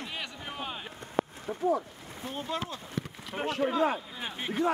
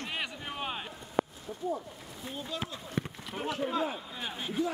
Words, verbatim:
Не забивай! Топор! Полуоборота! Хорошо, играй! Играй!